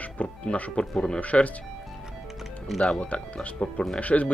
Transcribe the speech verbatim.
нашу пурпурную шерсть. Да, вот так вот наша пурпурная шерсть будет